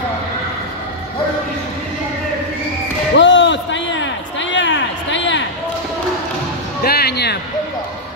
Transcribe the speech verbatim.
О, стоять, стоять, стоять! Даня!